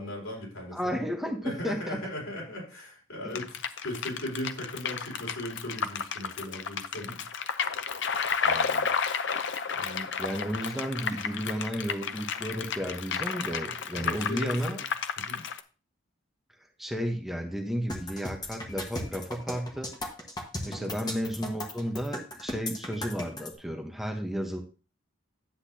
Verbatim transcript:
Onlardan bir tanesi. Aynen. Yani desteklediğim takımdan çıkması beni çok üzmüştü mesela bu sene. Yani o yüzden bir, bir yanan yolu isteyerek geldiğim de yani o bir yana şey yani dediğin gibi liyakat lafa, rafa kalktı. İşte ben mezun olduğumda şey sözü vardı atıyorum her yazı